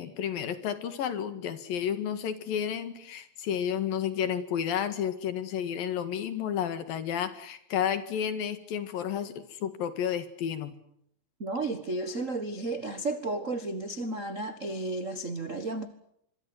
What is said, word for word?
Primero está tu salud, ya si ellos no se quieren, si ellos no se quieren cuidar, si ellos quieren seguir en lo mismo, la verdad ya cada quien es quien forja su su propio destino. No, y es que yo se lo dije hace poco, el fin de semana, eh, la señora llamó.